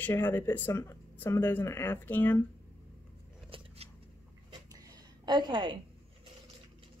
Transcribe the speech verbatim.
Show how they put some some of those in an Afghan. Okay,